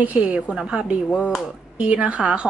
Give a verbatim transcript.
เคคุณภาพดีเวอร์ดีนะคะของ